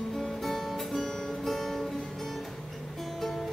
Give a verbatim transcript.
(no speech)